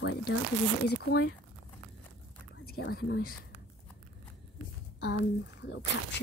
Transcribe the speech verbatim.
Wait the dirt, because if it is a coin, I'd like to get like a nice um little caption.